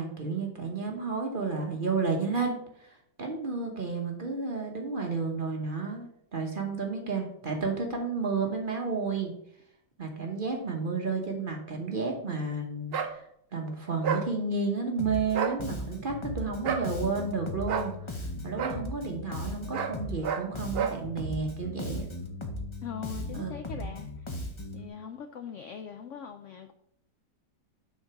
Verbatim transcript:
kiểu như, cả nhóm hối tôi là vô lề nhanh lên, tránh mưa kìa mà cứ, ơ, đứng ngoài đường rồi nọ. Rồi xong tôi mới kêu tại tôi thích tắm mưa mấy má ơi, mà cảm giác mà mưa rơi trên mặt, cảm giác mà là một phần của thiên nhiên á, nó mê lắm, mà khoảnh khắc đó tôi không bao giờ quên được luôn. Mà lúc đó không có điện thoại, không có công việc, cũng không có bạn bè, kiểu vậy. Ồ, chính xác các bạn. Thì không có công nghệ rồi không có ồn ào